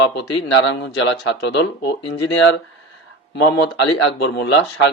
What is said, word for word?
সভাপতি নারায়ণগঞ্জ জেলা ছাত্রদল ও ইঞ্জিনিয়ার মোহাম্মদ আলী আকবর মোল্লা